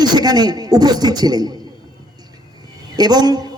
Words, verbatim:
সেখানে উপস্থিত ছিলেন এবং